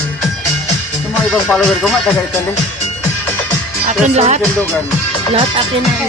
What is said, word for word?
Yung mga ibang follower ko nga, taga Italy. Akin lahat. Lahat akin na.